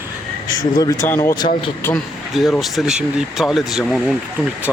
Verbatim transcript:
Şurada bir tane otel tuttum. Diğer hosteli şimdi iptal edeceğim. Onu unuttum iptal.